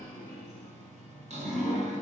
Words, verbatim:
(no speech)